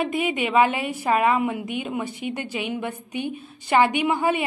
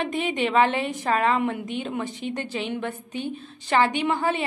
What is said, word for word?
मध्ये देवालय, शाळा, मंदिर, मशीद, जैन बस्ती, शादी महल